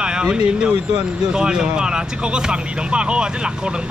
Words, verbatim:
零零录一段六十六号啦，这个我送你两百块啊，这六块两百。